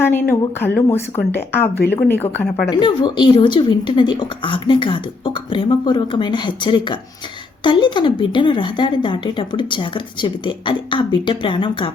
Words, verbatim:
కానీ నువ్వు కళ్ళు మూసుకుంటే ఆ వెలుగు నీకు కనపడదు. నువ్వు ఈరోజు వింటున్నది ఒక ఆజ్ఞ కాదు, ఒక ప్రేమపూర్వకమైన హెచ్చరిక. తల్లి తన బిడ్డను రహదారి దాటేటప్పుడు జాగ్రత్త చెబితే అది ఆ బిడ్డ ప్రాణం కాపాడు.